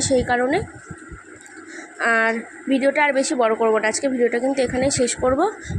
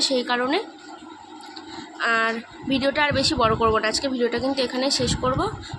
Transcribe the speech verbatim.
সেই কারণে। আর ভিডিওটা আর বেশি বড় করব না, আজকে ভিডিওটা কিন্তু এখানেই শেষ করব।